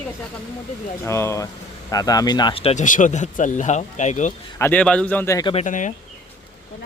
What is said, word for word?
हो आता आम्ही नाश्त्याच्या शोधात चाललो. काय गो आधी बाजूक जाऊन त्या ह्याका भेटा नाही का